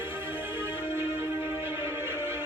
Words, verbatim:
(no speech)